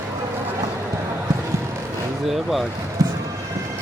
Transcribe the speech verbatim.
Manzaraya bak.